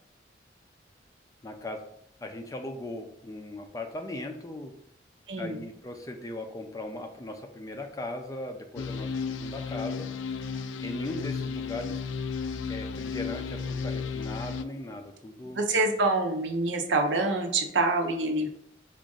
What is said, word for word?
Na casa a gente alugou um apartamento, aí Sim. procedeu a comprar uma nossa primeira casa, depois a nossa segunda casa. Em nenhum desses lugares é refrigerante, açúcar refinado, nem nada, tudo Vocês vão em restaurante e tal, e ele